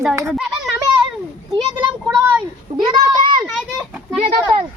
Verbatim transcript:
দাও এটা দেবেন নামে দিয়ে দিলাম কড়াই দিয়ে দাও তেল দিয়ে দাও তেল